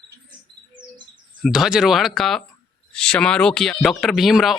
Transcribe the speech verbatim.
ध्वजारोहण का समारोह किया। डॉक्टर भीमराव